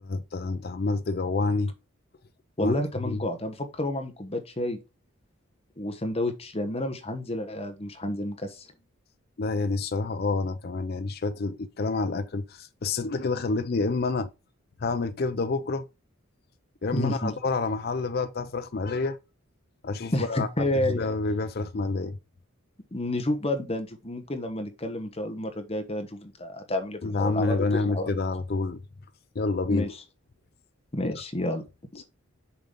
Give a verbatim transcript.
أنت أنت عمّال تجوّعني والله أنا كمان وهتخلّيني جُعت، أنا بافكّر أقوم أعمل كوباية شاي وساندوتش، لإن أنا مش هانزل آآ مش هانزل مكسّل. لأ يعني الصراحة آه، أنا كمان يعني شوية ال الكلام على الأكل، بس أنت كده خلّيتني يا إمّا أنا هاعمل كبدة بُكرة، يا إمّا أنا هادوّر على محل بقى بتاع فراخ مقلية، أشوف بقى حد كده بيبيع فراخ مقلية. نشوف بقى ده نشوف ممكن لمّا نتكلّم إن شاء الله المرّة الجاية كده نشوف أنت هتعمل إيه في يا الحوار عم نبقى هتضبط نعمل الحوار كده ده. على طول، يالّا بينا. ماشي، ماشي يالّا.